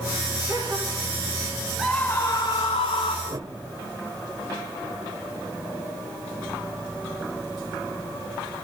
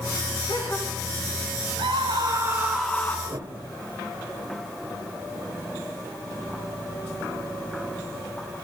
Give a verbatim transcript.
(no speech)